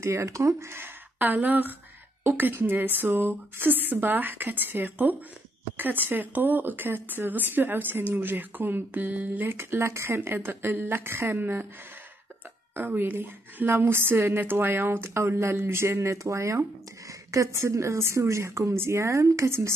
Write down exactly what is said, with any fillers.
ديالكم. الوغ وكتنعسوا في الصباح، كتفيقوا كتفيقوا كتغسلوا عاوتاني وجهكم بلا كريم لا كريم ويلي لا موس نيطوايونط او لا الجيل نيطوايون. كتغسلوا وجهكم مزيان، كتمسحوا